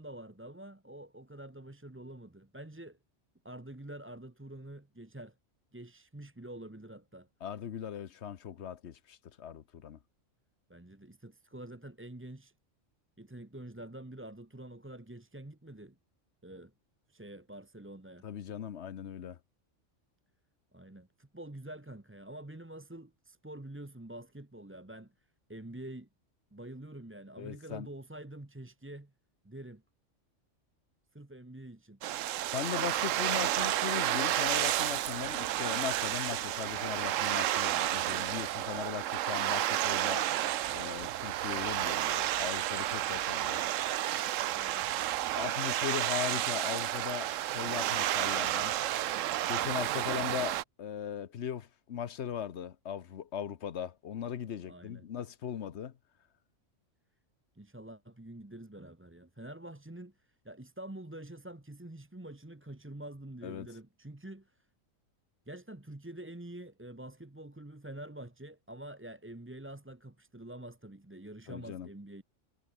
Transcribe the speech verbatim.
da vardı ama o o kadar da başarılı olamadı. Bence Arda Güler Arda Turan'ı geçer. Geçmiş bile olabilir hatta. Arda Güler evet şu an çok rahat geçmiştir Arda Turan'ı. Bence de istatistik olarak zaten en genç yetenekli oyunculardan biri. Arda Turan o kadar gençken gitmedi ee, şeye Barcelona'ya. Tabii canım aynen öyle. Aynen. Futbol güzel kanka ya. Ama benim asıl spor biliyorsun basketbol ya. Ben N B A bayılıyorum yani. Evet, Amerika'da sen... da olsaydım keşke derim. Sırf N B A için. Ben de basketbol maçını izliyorum. Fenerbahçe maçından işte maçlardan maçta sadece Fenerbahçe maçını izliyorum. Biliyorsun Fenerbahçe şu an basketbolda Türkiye'ye yöneliyor. Avrupa'da çok başarılı. Atmosferi harika. Avrupa'da şöyle atmosferlerden. Geçen hafta falan da e, playoff maçları vardı Avrupa, Avrupa'da. Onlara gidecektim. Aynen. Nasip olmadı. İnşallah bir gün gideriz beraber ya. Fenerbahçe'nin ya İstanbul'da yaşasam kesin hiçbir maçını kaçırmazdım diyebilirim. Evet. Çünkü gerçekten Türkiye'de en iyi e, basketbol kulübü Fenerbahçe ama ya N B A ile asla kapıştırılamaz tabii ki de. Yarışamaz N B A.